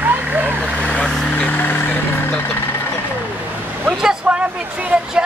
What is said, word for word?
We just want to be treated just